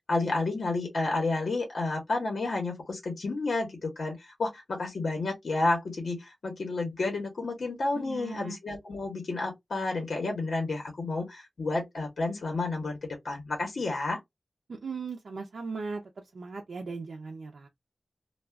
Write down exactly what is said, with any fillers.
Alih-alih ngali eee, alih-alih, eee, apa namanya, hanya fokus ke gym-nya gitu kan. Wah, makasih banyak ya, aku jadi makin lega dan aku makin tahu nih habis Iya. ini aku mau bikin apa dan kayaknya beneran deh aku mau buat, eee, plan selama enam bulan ke depan. Makasih ya. Mhm, sama-sama, tetap semangat ya dan jangan nyerah.